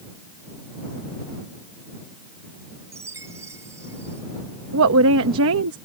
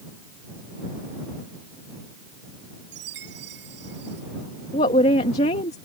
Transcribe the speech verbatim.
What would Aunt Jane's